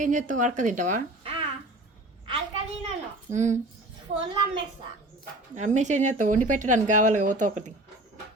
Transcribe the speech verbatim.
ఏం చేస్తావు? అడక తింటావా? అమ్మేసి ఏం చేస్తావు? వండి పెట్టడానికి కావాలి పోతా ఒకటి.